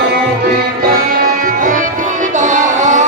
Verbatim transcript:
(no speech)